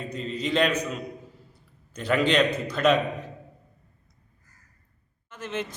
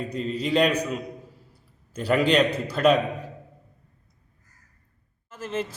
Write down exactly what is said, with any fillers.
Vigilance ਨੂੰ ਤੇ ਰੰਗੇ ਹੱਥੀਂ ਫੜਾਂਗੇ। ਦੇ ਵਿੱਚ